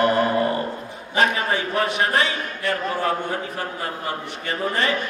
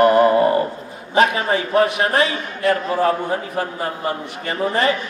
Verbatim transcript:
না কেন পয়সা নাই, এরপর আবু হানিফার নাম মানুষ কেন নেয়?